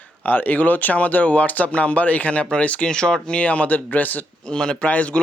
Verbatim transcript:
আর এগুলো হচ্ছে আমাদের হোয়াটসঅ্যাপ নাম্বার, এখানে আপনারা স্ক্রিনশট নিয়ে আমাদের ড্রেসের মানে প্রাইসগুলো